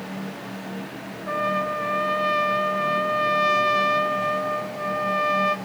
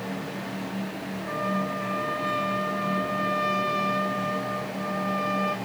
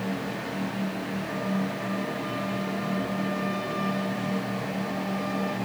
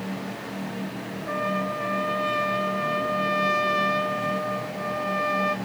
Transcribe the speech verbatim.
(no speech)